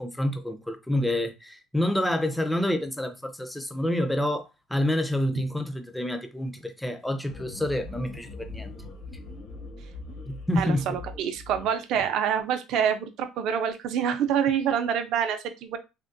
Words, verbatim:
confronto con qualcuno che non doveva pensare, non dovevi pensare per forza allo stesso modo mio, però almeno ci ho venuto incontro su determinati punti, perché oggi il professore non mi è piaciuto per niente. Eh, lo so, lo capisco. A volte, a volte purtroppo però qualcosina te la devi far andare bene se ti vuoi